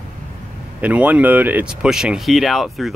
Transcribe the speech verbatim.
In one mode, it's pushing heat out through the